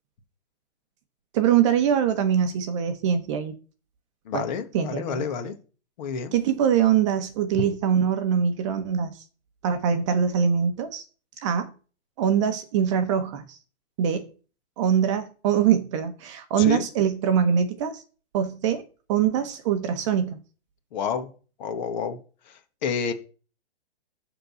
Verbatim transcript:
Te preguntaré yo algo también así sobre ciencia y, bueno, Vale, ciencia vale, en vale, general. vale. Muy bien. ¿Qué tipo de ondas utiliza un horno microondas para calentar los alimentos? A. Ondas infrarrojas. B. Ondas, oh, perdón, ondas ¿Sí? electromagnéticas. O C. Ondas ultrasónicas. Wow, wow, wow, wow. Eh,